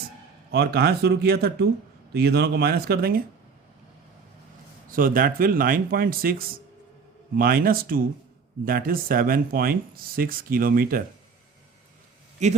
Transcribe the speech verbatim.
और कहाँ शुरू किया था टू, तो ये दोनों को माइनस कर देंगे. So that will nine point six minus two, that is seven point six kilometre.